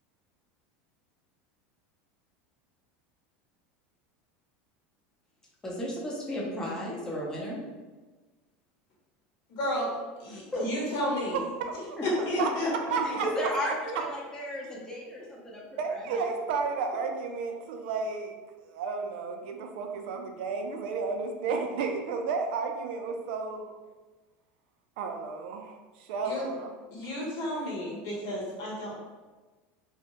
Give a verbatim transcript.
Was there supposed to be a prize or a winner? Girl, y- you tell me. Because they're arguing like there's a date or something up for grabs. They started an argument to like, I don't know, get the focus off the game because they didn't understand it. Because that argument was so, I don't know, shallow. You, you tell me because I don't.